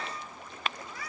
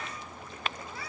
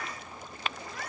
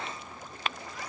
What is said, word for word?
(no speech)